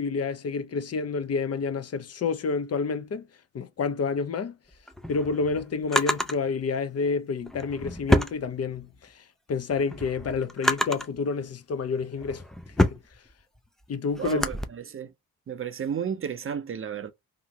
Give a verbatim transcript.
posibilidad de seguir creciendo el día de mañana, ser socio eventualmente, unos cuantos años más, pero por lo menos tengo mayores probabilidades de proyectar mi crecimiento y también pensar en que para los proyectos a futuro necesito mayores ingresos. ¿Y tú? No, me parece, me parece muy interesante, la verdad.